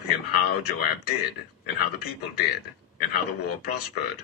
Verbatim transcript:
him how Joab did, and how the people did, and how the war prospered.